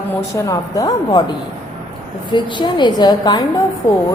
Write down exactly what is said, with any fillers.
motion of the body. The friction is a kind of force